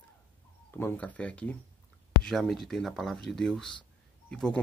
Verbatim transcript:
tomando um café aqui. Já meditei na palavra de Deus e vou